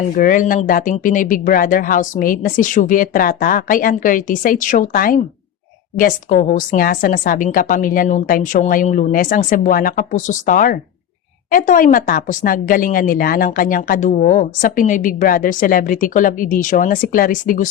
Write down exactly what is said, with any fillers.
Ang girl ng dating Pinoy Big Brother housemate na si Shuvi Etrata kay Ann Curtis sa It's Showtime. Guest co-host nga sa nasabing Kapamilya Noontime Show ngayong Lunes ang Cebuana Kapuso star. Ito ay matapos naggalingan nila ng kanyang kaduo sa Pinoy Big Brother Celebrity Collab Edition na si Clarice de Guzman.